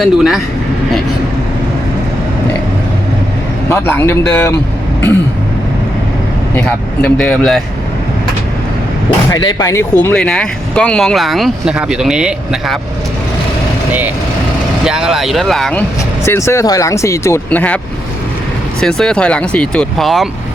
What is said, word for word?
เพื่อนดูนะนี่นี่น็อตหลังเดิมๆ นี่ครับเดิมๆเลยใครได้ไปนี่คุ้มเลยนะกล้องมองหลังนะครับอยู่ตรงนี้นะครับนี่ยางอะไหล่อยู่ด้านหลังเซ็นเซอร์ถอยหลังสี่จุดนะครับเซ็นเซอร์ถอยหลังสี่จุดพร้อม